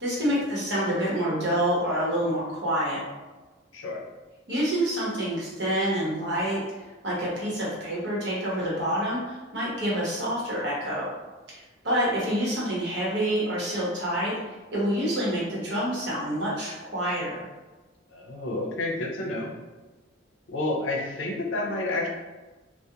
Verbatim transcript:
This can make the sound a bit more dull or a little more quiet. Sure. Using something thin and light, like a piece of paper taped over the bottom, might give a softer echo. But if you use something heavy or sealed tight, it will usually make the drum sound much quieter. Oh, okay, good to know. Well, I think that that might actually